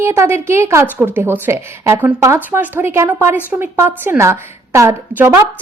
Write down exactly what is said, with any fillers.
নিয়ে তাদেরকে কাজ করতে হচ্ছে। এখন পাঁচ মাস ধরে কেন পারিশ্রমিক পাচ্ছেন না তার জবাব